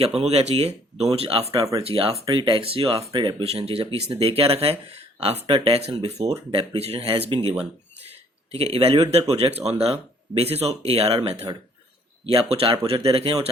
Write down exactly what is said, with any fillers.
कि अपन को क्या चाहिए, दोनों चीज आफ्टर आफ्टर चाहिए, आफ्टर ही टैक्स चाहिए और आफ्टर डेप्रिसिएशन चाहिए, जबकि इसने दे क्या रखा है, after tax and before depreciation has been given. ठीक है, evaluate the projects on the basis of A R are method. ये आपको चार प्रोजेक्ट दे रखे हैं और